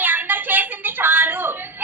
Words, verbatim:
అందరు చేసింది చాలు.